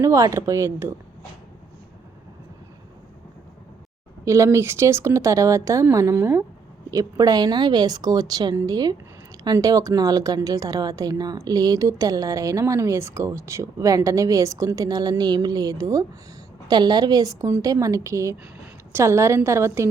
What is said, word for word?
Water పోయొద్దు. ఇలా mix చేసుకున్న తర్వాత మనము ఎప్పుడైనా వేసుకోవచ్చండి. అంటే ఒక నాలుగు గంటల తర్వాత అయినా లేదు తెల్లారైనా మనం వేసుకోవచ్చు. వెంటనే వేసుకుని తినాలని ఏమి లేదు. తెల్లారి వేసుకుంటే మనకి చల్లారిన తర్వాత